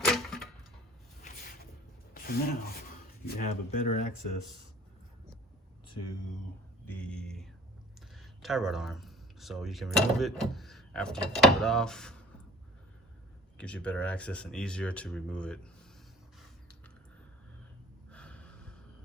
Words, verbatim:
So now you have a better access to the tie rod arm. So you can remove it after you pull it off. Gives you better access and easier to remove it.